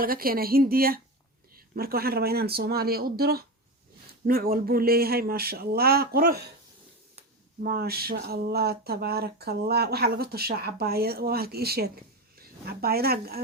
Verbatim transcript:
laga keenay Hindiya marka waxaan rabaa inaan Soomaaliya u diro nooc walba uu leeyahay ma sha Allah qurux ma sha Allah tabarakallah waxa laga tashaa cabaayad waa halka ii sheeg cabaayadaha